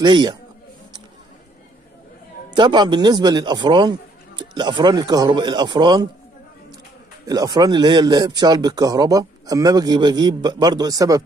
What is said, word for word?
ليا. طبعا بالنسبه للافران، الافران الكهرباء، الافران الافران اللي هي اللي بتشتغل بالكهرباء، اما باجي بجيب برضو السبب